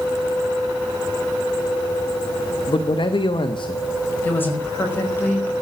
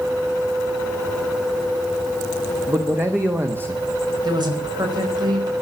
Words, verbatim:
But what are your answer? There was a perfectly